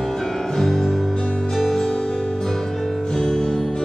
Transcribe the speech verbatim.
(no speech)